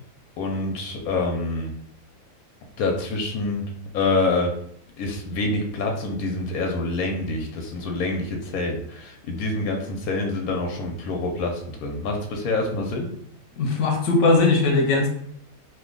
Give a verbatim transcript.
und ähm, dazwischen äh, ist wenig Platz und die sind eher so länglich, das sind so längliche Zellen. In diesen ganzen Zellen sind dann auch schon Chloroplasten drin. Macht es bisher erstmal Sinn? Macht super Sinn, ich hätte gern